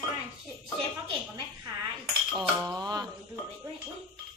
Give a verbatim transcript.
ใช่เชฟเขาเก่งกว่าแม่ค้าอีกอ๋อดูเลยอุ้ยอุ้ย